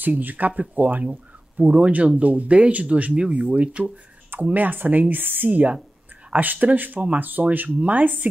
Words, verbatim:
signo de Capricórnio, por onde andou desde dois mil e oito, começa, né, inicia as transformações mais significativas